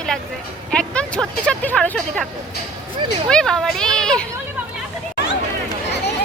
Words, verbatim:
লাগছে একদম সত্যি সত্যি সরস্বতী ঠাকুর। ওই বাবা রে